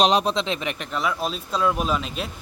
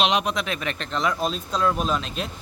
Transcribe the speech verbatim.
কলা পাতা টাইপের একটা কালার, অলিভ কালার বলে অনেকে।